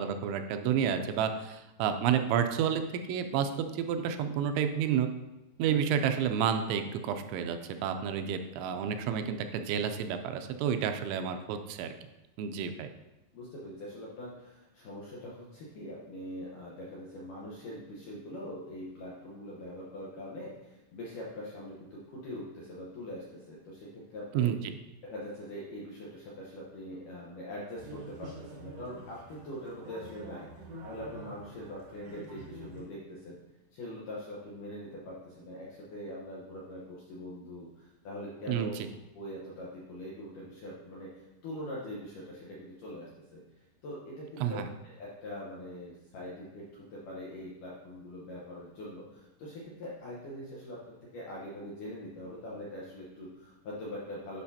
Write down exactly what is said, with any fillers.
রকমের একটা দুনিয়া আছে বা আ মানে ভার্চুয়াল এর থেকে বাস্তব জীবনটা সম্পূর্ণটাই ভিন্ন। এই বিষয়টা আসলে মানতে একটু কষ্ট হয়ে যাচ্ছে বা আপনার ওই যে আ অনেক সময় কিন্তু একটা জেলাসি ব্যাপার আছে। তো ঐটা আসলে আমার হচ্ছে আরকি। জি ভাই। বুঝতে পেরেছি। আসলে আপনার সমস্যাটা হচ্ছে কি আপনি আ দেখা যাচ্ছে মানুষের বিষয়গুলো এই প্ল্যাটফর্ম গুলো ব্যবহার করার কারণে বেশি আপনার সামনে কিন্তু ফুটে উঠতেছে বা তুলে আসতেছে। তো সেক্ষেত্রে আপনি উম জি। দেখা যাচ্ছে যে এই বিষয়টার সাথে আসলে আপনি আ মানে অ্যাডজাস্ট করতে পারতেছেন না। কারণ আপনি তো ওটার মধ্যে আসলে নাই। তাহলে আপনি মানুষের বা ফ্রেন্ড এর যে বিষয়গুলো দেখতেছেন, সেগুলো তো আসলে আপনি মেনে নিতে পারতেছেন না। একসাথে আমরা ঘোরাফেরা করছি বন্ধু। তাহলে কেন উম জি। ও এত তাড়াতাড়ি করলো? এই ওটার বিষয়ে মানে তুলনার যে বিষয়টা সেটা কিন্তু চলে আসতেছে। তো এটা আ কিন্তু হ্যাঁ। আসলে একটা মানে সাইড ইফেক্ট হতে পারে এই প্ল্যাটফর্ম গুলো ব্যবহারের জন্য। তো সেক্ষেত্রে আরেকটা জিনিস আসলে আপনার থেকে আগেভাগে জেনে নিতে হবে। তাহলে এটা আসলে একটু হয়তোবা একটা ভালো